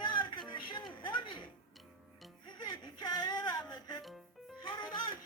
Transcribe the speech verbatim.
Arkadaşın Bonnie size hikayeler anlatıp sorular